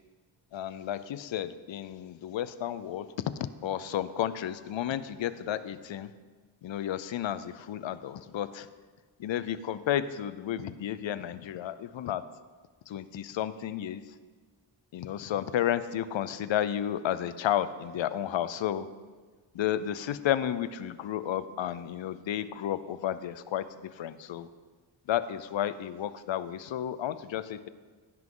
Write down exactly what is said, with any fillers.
And like you said, in the Western world or some countries, the moment you get to that eighteen, you know, you're seen as a full adult. But you know, if you compare it to the way we behave here in Nigeria, even at twenty something years, you know, some parents still consider you as a child in their own house. So the, the system in which we grew up and, you know, they grew up over there is quite different. So that is why it works that way. So I want to just say